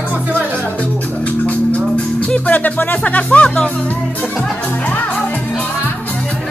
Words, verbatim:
¿Cómo se baila? ¿Te gusta? Sí, pero te pones a sacar fotos.